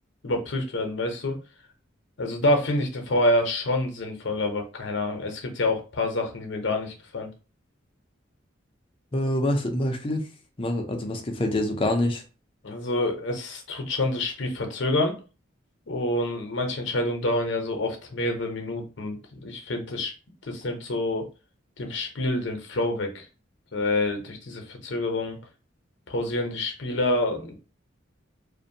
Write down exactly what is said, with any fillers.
überprüft werden, weißt du? Also da finde ich den V R schon sinnvoll, aber keine Ahnung. Es gibt ja auch ein paar Sachen, die mir gar nicht gefallen. Äh, was zum Beispiel? Was, also was gefällt dir so gar nicht? Also es tut schon das Spiel verzögern und manche Entscheidungen dauern ja so oft mehrere Minuten. Ich finde, das, das nimmt so dem Spiel den Flow weg, weil durch diese Verzögerung pausieren die Spieler